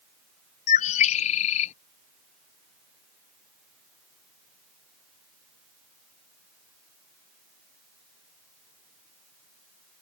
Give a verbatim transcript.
(no speech)